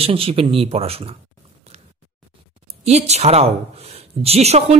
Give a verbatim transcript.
রিলেশনশিপের নিয়ে পড়াশোনা। এছাড়াও যে সকল